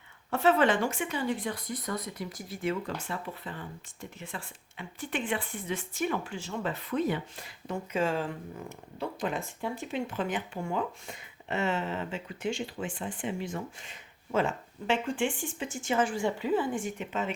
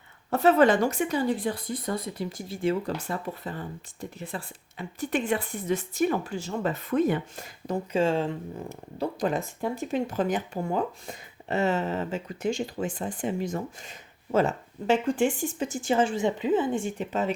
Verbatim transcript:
Enfin voilà, donc c'était un exercice, hein, c'était une petite vidéo comme ça pour faire un petit exercice, un petit exercice de style. En plus, j'en bafouille. Donc, euh, donc voilà, c'était un petit peu une première pour moi. Euh, bah écoutez, j'ai trouvé ça assez amusant. Voilà. Bah écoutez, si ce petit tirage vous a plu, hein, n'hésitez pas avec